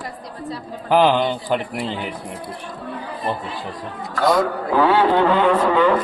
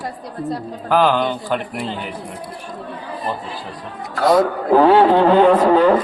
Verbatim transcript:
हाँ हाँ, फर्क नहीं है इसमें कुछ, बहुत अच्छा सा। और ये ईवीएस में